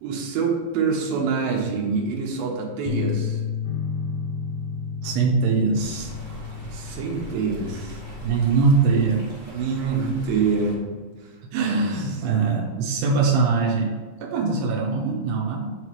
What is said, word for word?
O seu personagem, ele solta teias? Sem teias. Sem teias. Nenhuma teia. Nenhuma teia. É, seu personagem. É parte acelerar o nome? Não, né?